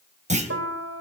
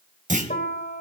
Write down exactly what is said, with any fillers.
(no speech)